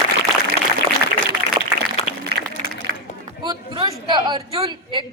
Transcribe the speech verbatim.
उत्कृष्ट अर्जुन एक